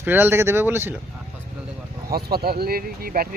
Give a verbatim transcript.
Hospital থেকে দেবে বলেছিল? হাসপাতাল থেকে হাসপাতালের কি ব্যাটারি